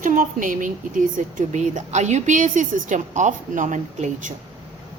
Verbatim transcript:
System of naming, it is said to be the I U P A C system of nomenclature.